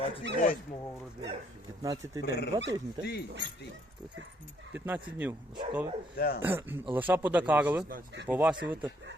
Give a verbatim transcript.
двадцять восьмого вродився. п'ятнадцятий день. Два тижні, так? п'ятнадцять днів лошкове. Лоша по Дакарове, по Васіву.